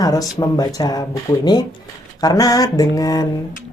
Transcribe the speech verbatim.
harus membaca buku ini karena dengan